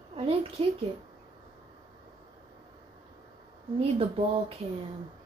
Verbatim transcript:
I didn't kick it. I need the ball cam.